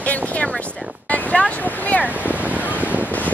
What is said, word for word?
and camera stuff. And Joshua, come here.